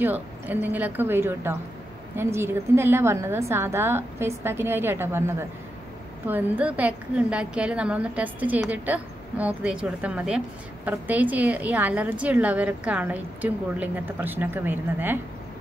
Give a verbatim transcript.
എന്തെങ്കിലുമൊക്കെ വരും കേട്ടോ. ഞാൻ ജീരകത്തിൻ്റെ അല്ല പറഞ്ഞത്, സാധാ ഫേസ് പാക്കിൻ്റെ കാര്യമായിട്ടോ പറഞ്ഞത്. അപ്പോൾ എന്ത് പാക്ക് ഉണ്ടാക്കിയാലും നമ്മളൊന്ന് ടെസ്റ്റ് ചെയ്തിട്ട് മുഖത്ത് തേച്ച് കൊടുത്താൽ മതി. പ്രത്യേകിച്ച് ഈ അലർജി ഉള്ളവർക്കാണ് ഏറ്റവും കൂടുതൽ ഇങ്ങനത്തെ പ്രശ്നമൊക്കെ വരുന്നത്.